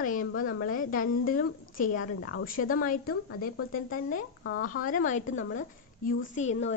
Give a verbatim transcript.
പറയുമ്പോൾ നമ്മൾ രണ്ടിലും ചെയ്യാറുണ്ട്. ഔഷധമായിട്ടും അതേപോലെ തന്നെ തന്നെ ആഹാരമായിട്ടും നമ്മൾ യൂസ് ചെയ്യുന്ന